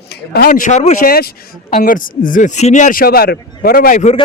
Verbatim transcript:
এখন সর্বশেষ আঙ্গর সিনিয়র সবার বড় ভাই ফুরকান